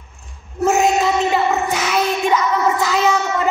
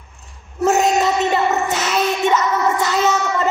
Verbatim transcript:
Mereka tidak percaya, tidak akan percaya kepada